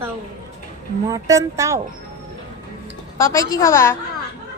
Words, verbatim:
তাও মটন তাও পাপাই কি খাবা